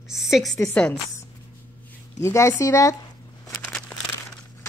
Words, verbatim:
sixty cents. You guys see that?